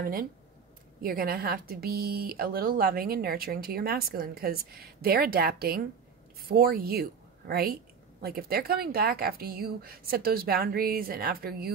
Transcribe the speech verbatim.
feminine. You're going to have to be a little loving and nurturing to your masculine because they're adapting for you, right? Like if they're coming back after you set those boundaries and after you